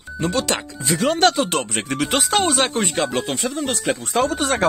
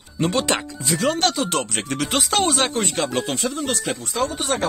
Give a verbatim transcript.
No bo tak, wygląda to dobrze. Gdyby to stało za jakąś gablotą, wszedłbym do sklepu, stałoby to za gablotą.